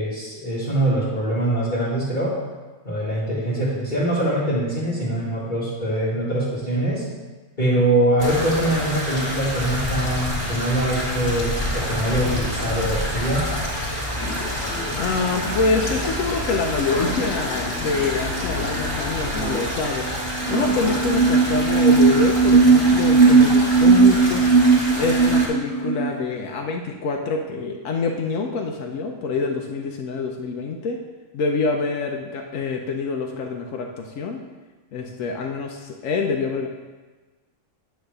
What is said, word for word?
Es, es uno de los problemas más grandes, creo, lo de la inteligencia artificial, no solamente en el cine, sino en otros, eh, en otras cuestiones. Pero, a ver, cuéntame una película que nunca, que no haya hecho, o que no haya utilizado I A. Ah, pues estoy seguro que la mayoría de ancianos están normalizados. Una película que acabo de ver, por ejemplo, que me gustó mucho, es una película de A veinticuatro que, a mi opinión, cuando salió, por ahí del dos mil diecinueve dos mil veinte, debió haber eh, tenido el Oscar de Mejor Actuación. Este, al menos él debió haber